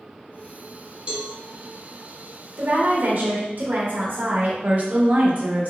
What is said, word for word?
The rabbi ventured to glance outside. First, the lights are